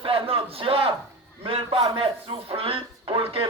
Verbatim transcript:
Faire notre diable, mais pas mettre souffle pour que